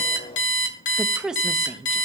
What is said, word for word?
The Christmas angel.